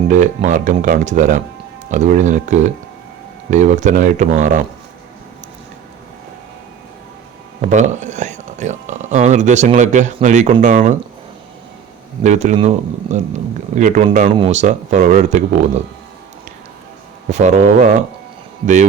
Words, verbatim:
എൻ്റെ മാർഗം കാണിച്ചു തരാം, അതുവഴി നിനക്ക് ദൈവഭക്തനായിട്ട് മാറാം. അപ്പോൾ ആ നിർദ്ദേശങ്ങളൊക്കെ നൽകിക്കൊണ്ടാണ് ദൈവത്തിൽ നിന്ന് കേട്ടുകൊണ്ടാണ് മൂസ ഫറോവയുടെ അടുത്തേക്ക് പോകുന്നത്. ഫറോവ ദൈവ